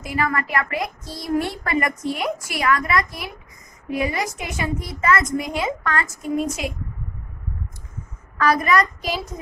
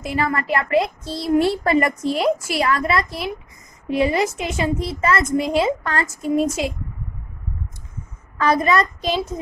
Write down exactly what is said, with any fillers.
તેના માટે આપણે કિમી પણ લખીએ છીએ। આગ્રા કેન્ટ રેલવે સ્ટેશન થી તાજમહેલ પાંચ કિમી છે। આગ્રા કેન્ટ